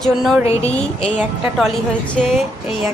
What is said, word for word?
জন্য রেডি। এই একটা টলি হয়েছে, এই